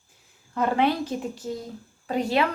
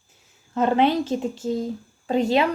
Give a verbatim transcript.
гарненький такий, приємний.